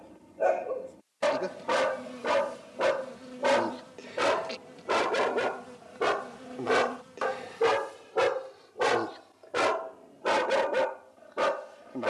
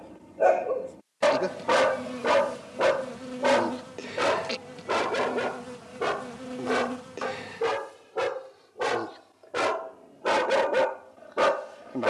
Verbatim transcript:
(no speech)